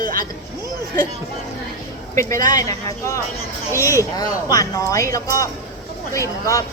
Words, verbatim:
อาจจะเป็นไปได้นะคะก็ดีหวานน้อยแล้วก็กลิ่นก็